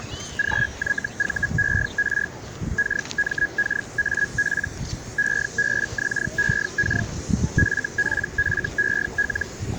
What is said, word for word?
(no speech)